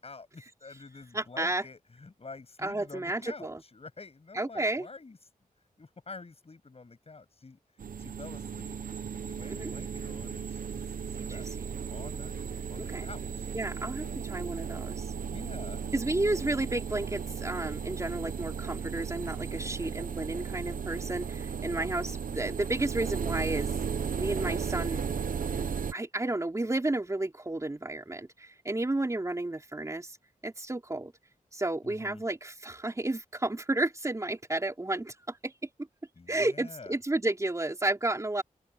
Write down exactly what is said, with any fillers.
out under this blanket, like Oh, sleeping it's on the magical. couch, right? And I'm like, Okay. why are you, s- why are you sleeping on the couch? She she fell asleep with the Mhm. blanket on, and she was sleeping Interesting. on the on the Okay. couch. Yeah, I'll have to try one of those. Yeah. 'Cause we use really big blankets, um, in general, like more comforters. I'm not like a sheet and linen kind of person in my house. The the biggest reason why is me and my son I I don't know, we live in a really cold environment, and even when you're running the furnace, it's still cold. So, we have, Mhm. like, five comforters in my bed at one time. It's Yeah. it's ridiculous. I've gotten a lot